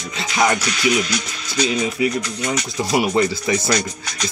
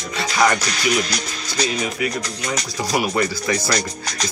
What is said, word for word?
High tequila beat, spitting in figures of language, the only way to stay sane.